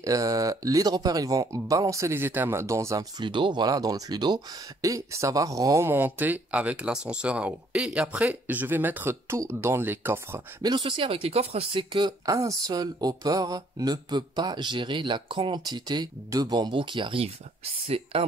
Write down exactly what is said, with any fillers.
euh, les droppers ils vont balancer les items dans un flux d'eau, voilà, dans le flux d'eau, et ça va remonter avec l'ascenseur à eau. Et après, je vais mettre tout dans les coffres. Mais le souci avec les coffres, c'est que un seul hopper ne peut pas gérer la quantité de bambou qui arrive. C'est impossible.